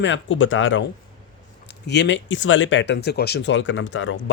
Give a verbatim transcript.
मैं आपको बता रहा हूँ, ये मैं इस वाले पैटर्न से क्वेश्चन सॉल्व करना बता रहा हूँ।